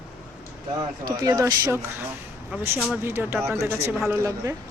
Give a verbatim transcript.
তো প্রিয় দর্শক, অবশ্যই আমার ভিডিওটা আপনাদের কাছে ভালো লাগবে।